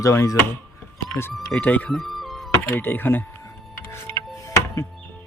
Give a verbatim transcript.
জমা নিয়ে যাবো, এইটা এখানে আর এইটা এখানে।